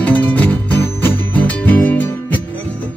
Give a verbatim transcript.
(no speech)